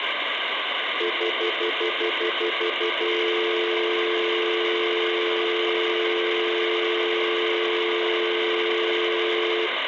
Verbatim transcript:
(no speech)